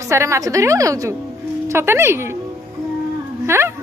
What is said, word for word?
ବର୍ଷାରେ ମାଛ ଧରିବାକୁ ଯାଉଛୁ ଛତା ନେଇକି? ହଁ